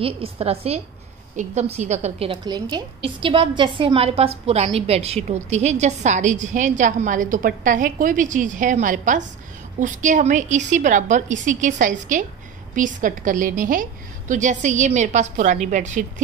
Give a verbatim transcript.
ये इस तरह से एकदम सीधा करके रख लेंगे। इसके बाद जैसे हमारे पास पुरानी बेडशीट होती है, जहाँ साड़ीज हैं, जहाँ हमारे दुपट्टा है, कोई भी चीज़ है हमारे पास, उसके हमें इसी बराबर इसी के साइज़ के पीस कट कर लेने हैं। तो जैसे ये मेरे पास पुरानी बेडशीट थी,